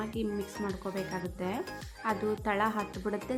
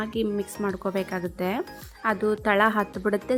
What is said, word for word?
ಹಾಕಿ mix ಮಾಡ್ಕೋಬೇಕಾಗುತ್ತೆ. ಅದು ತಳ ಹತ್ತಿಬಿಡುತ್ತೆ,